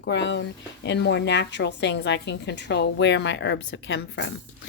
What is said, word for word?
grown and more natural things. I can control where my herbs have come from.